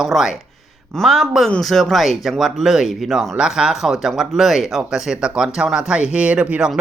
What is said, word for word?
สองร้อยมาเบิ่งเซอร์ไพรส์จังหวัดเลยพี่น้องราคาเข้าจังหวัดเลยเอาเกษตรกรชาวนาไทยเฮเด้อพี่น้อง